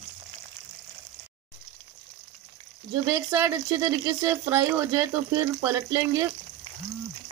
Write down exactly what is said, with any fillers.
जब एक साइड अच्छे तरीके से फ्राई हो जाए तो फिर पलट लेंगे।